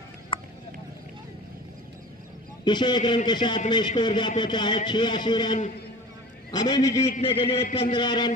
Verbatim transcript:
इसे एक रन के साथ में स्कोर जा पहुंचा है छियासी रन। अभी भी जीतने के लिए पंद्रह रन